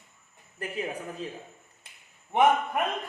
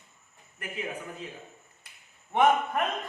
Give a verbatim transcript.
देखिएगा, समझिएगा। वह फल